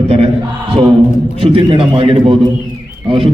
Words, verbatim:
So ಶ್ರುತಿ madam ಆಗಿರ್ಬೋದು.